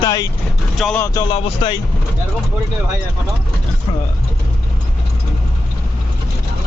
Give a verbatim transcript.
অবস্থায় চলাচল অবস্থায় এরকম করে ভাই এখনো